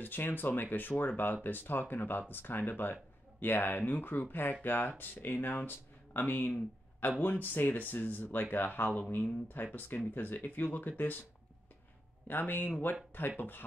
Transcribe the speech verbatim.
Chance will make a short about this, talking about this kinda, but yeah, a new crew pack got announced. I mean, I wouldn't say this is like a Halloween type of skin, because if you look at this, I mean, what type of